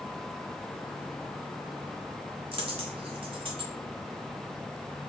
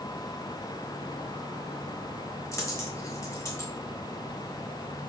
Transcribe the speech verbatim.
(no speech)